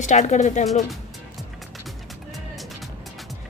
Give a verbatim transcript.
Start कर देते हैं हम लोग।